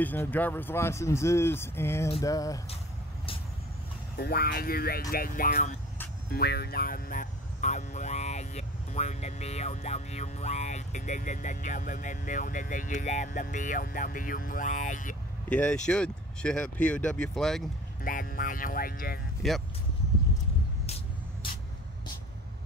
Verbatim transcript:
of driver's licenses and uh why you lay down we're not I'm glad when the meal W glad and then the government building they should have the P O W flag. Yeah, it should. Should have P O W flag. That's my origin. Yep.